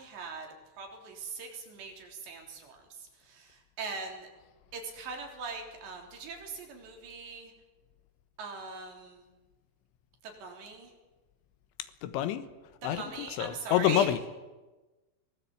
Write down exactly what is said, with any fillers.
had probably six major sandstorms. And it's kind of like, um, did you ever see the movie, um, The Mummy? The Bunny? The I don't Mummy? think so. Oh, The Mummy.